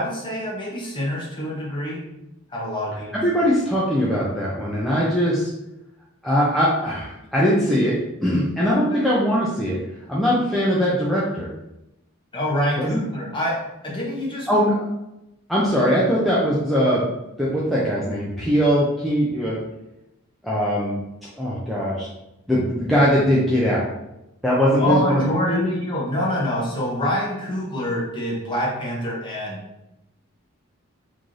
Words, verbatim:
I would say, uh, maybe Sinners to a degree, had a lot of demons in it. Everybody's talking about that one, and I just uh, I I didn't see it, and I don't think I want to see it. I'm not a fan of that director. Oh, Ryan Wasn't Coogler. I uh, didn't he just Oh, no, I'm sorry. I thought that was uh, the, what's that guy's name? Peel. Key, uh, um. Oh gosh, the, the guy that did Get Out. That wasn't his Oh, movie. Jordan Peele. No, no, no. So Ryan Coogler did Black Panther and